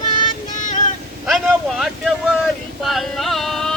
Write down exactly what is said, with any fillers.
वाटेवर पाळला